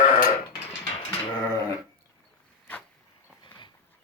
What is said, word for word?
(no speech)